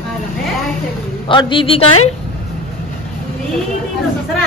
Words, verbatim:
और दीदी का है?